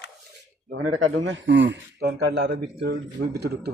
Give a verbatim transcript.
দোকানে টাকা দেবো না তখন কাটলে আরো ভিতরে ভিতরে ঢুকতে